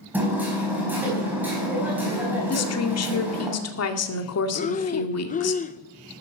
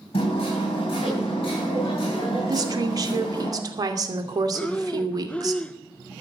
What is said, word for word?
This dream she repeats twice in the course of a few weeks.